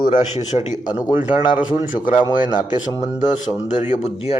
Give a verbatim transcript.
राशीसाठी अनुकूल ठरणार असून शुक्रामुळे नातेसंबंध, सौंदर्य बुद्धी